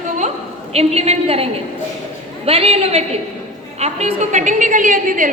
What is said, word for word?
तो वो इम्प्लीमेंट करेंगे। Very innovative. आपने उसको कटिंग भी कर लिया इतनी देर